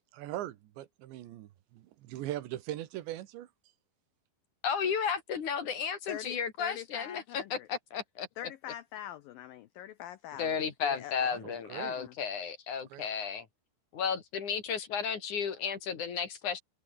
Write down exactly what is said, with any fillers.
I heard, but I mean, do we have a definitive answer? Oh, you have to know the answer thirty, to your question. thirty-five thousand. I mean, thirty-five thousand. thirty-five thousand. Yeah. Okay. Okay. Well, Demetrius, why don't you answer the next question?